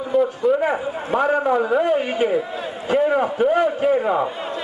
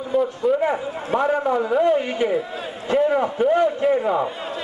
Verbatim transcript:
Maranalı iki. Cerrah'tı, cerrah.